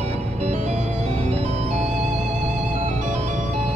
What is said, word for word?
(no speech)